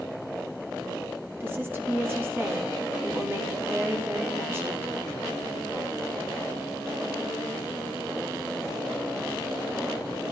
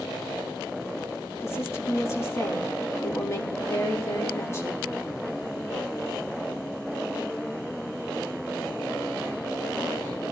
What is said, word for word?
This is to be as you say. We will make a very, very good ship.